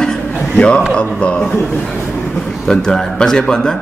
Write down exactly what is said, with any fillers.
Ya Allah. Tuan-tuan, pasal apa tuan?